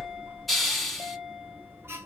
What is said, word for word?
(no speech)